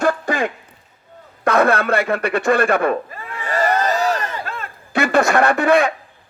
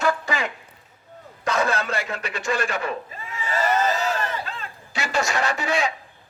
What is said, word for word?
খুব ঠিক, তাহলে আমরা এখান থেকে চলে যাব। কিন্তু সারাদিনে